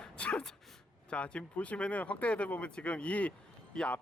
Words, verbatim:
자 지금 보시면은 확대해서 보면 지금 이, 이 앞